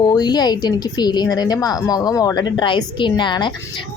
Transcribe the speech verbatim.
Oily ആയിട്ട് എനിക്ക് feel ചെയ്യുന്നുണ്ട്. എൻ്റെ മുഖം ഓൾറെഡി ഡ്രൈ സ്കിന്നാണ്.